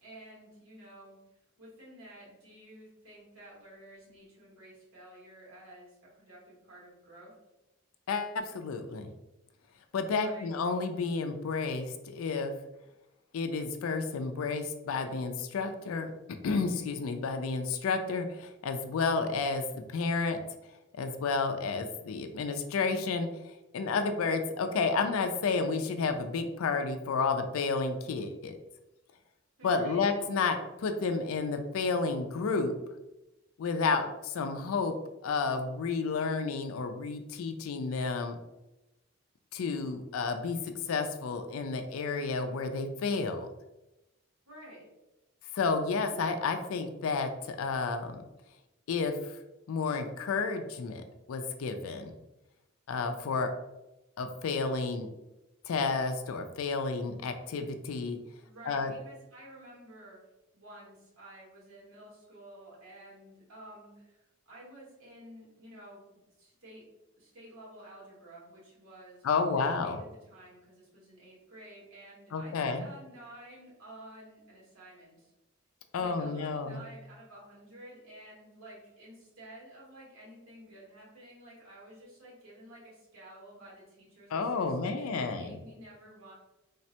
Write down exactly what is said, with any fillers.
And, you know, within that, do you think that learners need to embrace failure as a productive part of growth? Absolutely. But that can Right. only be embraced if it is first embraced by the instructor, excuse me, by the instructor, as well as the parent, as well as the administration. In other words, okay, I'm not saying we should have a big party for all the failing kids, but let's Right. not put them in the failing group without some hope of relearning or reteaching them to, uh, be successful in the area where they failed. So, yes, I I think that, um, if more encouragement was given, uh, for a failing test or failing activity, Right, uh because I remember once I was in middle school and, um, I was in, you know, state state level algebra, which was Oh, really big at the wow. time 'cause this was in eighth grade, and I got Okay. a nine on an assignment. Like, Oh, a no. nine out of a hundred, and, like, instead of, like, anything good happening, like, I was just, like, given, like, a scowl by the teacher's Oh, assistant, and it made man. me never want